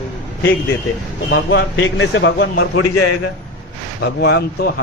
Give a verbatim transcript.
फेंक देते, तो भगवान फेंकने से भगवान मर थोड़ी जाएगा। भगवान तो